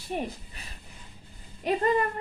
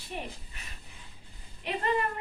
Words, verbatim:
শেষ। এবার আমরা